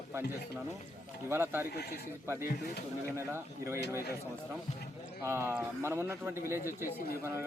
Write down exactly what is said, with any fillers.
పనిచేస్తున్నాను. ఇవాళ తారీఖు వచ్చేసి పదిహేడు తొమ్మిది నెల ఇరవై ఇరవై ఐదో సంవత్సరం. మనం ఉన్నటువంటి విలేజ్ వచ్చేసి